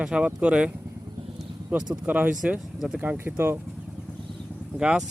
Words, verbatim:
চাষাবাদ করে প্রস্তুত করা হয়েছে যাতে কাঙ্ক্ষিত গাছ